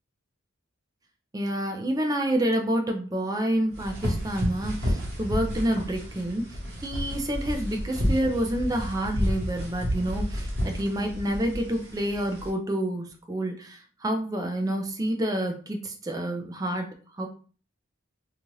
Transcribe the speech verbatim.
Yeah, even I read about a boy in Pakistan uh, who worked in a brick kiln. He said his biggest fear wasn't the hard labor, but you know that he might never get to play or go to school. How uh, you know see the kids' uh, heart? How